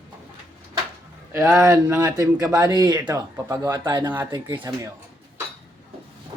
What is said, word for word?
Ayan, mga team kabady. Ito, papagawa tayo ng ating kisame. Oh.